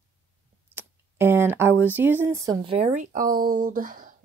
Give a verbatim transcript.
And I was using some very old